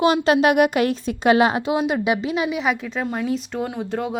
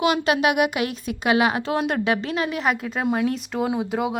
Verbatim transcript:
ಅಂತಂದಾಗ ಕೈಗೆ ಸಿಕ್ಕಲ್ಲ, ಅಥವಾ ಒಂದು ಡಬ್ಬಿನಲ್ಲಿ ಹಾಕಿಟ್ರೆ ಮಣಿ ಸ್ಟೋನ್ ಉದ್ರೋಗ